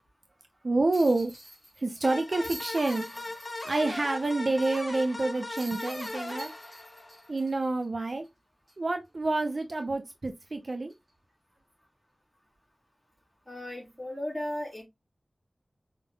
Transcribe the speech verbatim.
Oh, historical fiction. I haven't delved into the genre genre in a while. What was it about specifically? Uh, it followed a